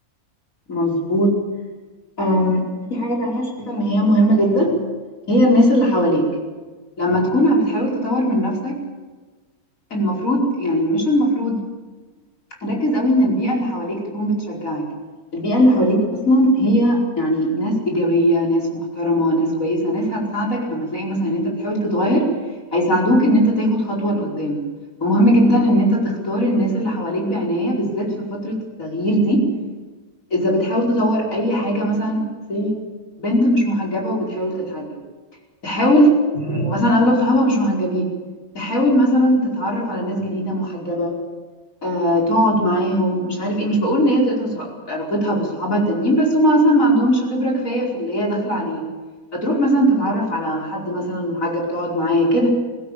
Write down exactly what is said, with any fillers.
مظبوط. أم في حاجة تانية شايفة إن هي مهمة جدا، هي الناس اللي حواليك. لما تكون بتحاول تطور من نفسك، المفروض يعني مش المفروض ركز قوي ان البيئة اللي حواليك تكون بتشجعك. البيئة اللي حواليك اصلا هي يعني ناس ايجابية، ناس محترمة، ناس كويسة، ناس هتساعدك لما تلاقي مثلا ان انت بتحاول تتغير، هيساعدوك ان انت تاخد خطوة لقدام. ومهم جدا ان انت تختار الناس اللي حواليك بعناية، بالذات في فترة التغيير دي. اذا بتحاول تطور اي حاجة، مثلا زي بنت مش محجبة وبتحاول تتحجب، تحاول، ومثلا اغلب صحابها مش محجبين، تحاول مثلا تتعرف على ناس جديدة محجبة، آه، تقعد معاهم، مش عارف ايه. مش بقول ان هي تقطع ص- علاقتها بصحابها التانيين، بس هم مثلا ما عندهمش خبرة كفاية في اللي هي داخلة عليه، فتروح مثلا تتعرف على حد مثلا محجب، تقعد معاه كده.